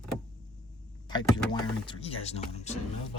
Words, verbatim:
pipe your wiring through. You guys know what I'm saying.